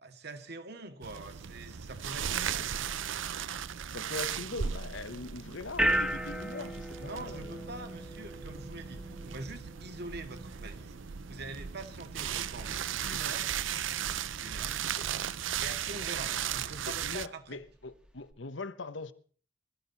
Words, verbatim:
Bah, c'est assez rond, quoi. Ça peut être... Ça peut être une zone. Bah, ouvrez-la. Non, je ne peux pas, monsieur, comme je vous l'ai dit. On va juste isoler votre valise. Vous allez patienter au temps. Et après, on verra. On peut pas le faire après. Mais mon, mon vol part dans...